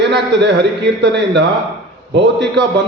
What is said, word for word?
ಏನಾಗ್ತದೆ ಹರಿಕೀರ್ತನೆಯಿಂದ ಭೌತಿಕ